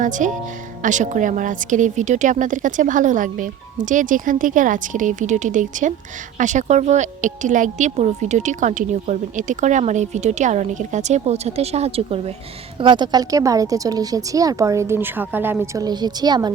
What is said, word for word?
আছে। আশা করি আমার আজকের এই ভিডিওটি আপনাদের কাছে ভালো লাগবে। যে যেখান থেকে আজকের এই ভিডিওটি দেখছেন আশা করব একটি লাইক দিয়ে পুরো ভিডিওটি কন্টিনিউ করবেন, এতে করে আমার এই ভিডিওটি আর অনেকের কাছে পৌঁছাতে সাহায্য করবে। গতকালকে বাড়িতে চলে এসেছি আর পরের দিন সকালে আমি চলে এসেছি আমার